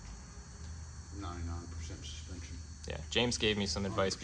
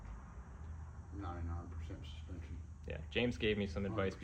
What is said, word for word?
ninety-nine percent suspension. Yeah, James gave me some advice